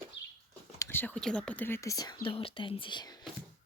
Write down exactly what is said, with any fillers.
Ще хотіла подивитись до гортензій.